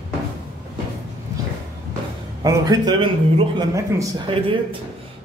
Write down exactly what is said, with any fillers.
انا الوحيد تقريبا اللي بيروح الاماكن السياحيه ديت